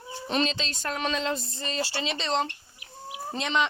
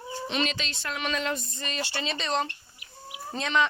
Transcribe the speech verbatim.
U mnie tej salmonella z, jeszcze nie było. Nie ma